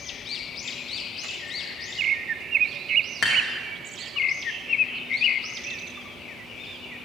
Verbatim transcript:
(no speech)